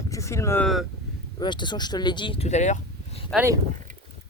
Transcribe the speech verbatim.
tu filmes... Euh... Ouais, de toute façon, je te l'ai dit tout à l'heure. Allez,